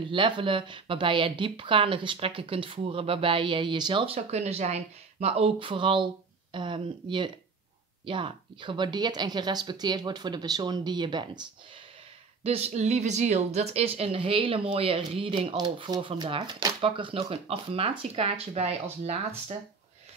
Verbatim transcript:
levelen, waarbij je diepgaande gesprekken kunt voeren, waarbij je jezelf zou kunnen zijn, maar ook vooral um, je ja, gewaardeerd en gerespecteerd wordt voor de persoon die je bent. Dus lieve ziel, dat is een hele mooie reading al voor vandaag. Ik pak er nog een affirmatiekaartje bij als laatste.